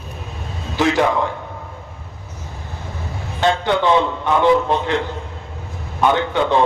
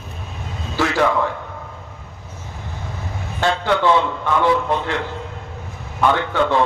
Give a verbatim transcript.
দুইটা হয়, একটা দল আলোর পথের, আরেকটা দল